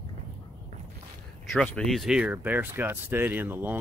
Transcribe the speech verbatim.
Trust me, he's here. Bear Scott Stadium, the long